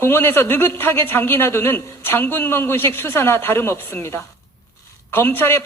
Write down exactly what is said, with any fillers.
공원에서 느긋하게 장기나 두는 장군멍군식 수사나 다름없습니다. 검찰의